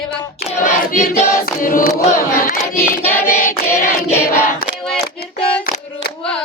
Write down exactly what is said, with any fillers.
Kewasbirto suru woma ati kabe kerangewa. Kewasbirto suru woma.